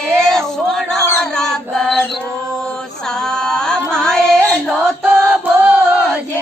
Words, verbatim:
सोना रागरो सा माए लो तो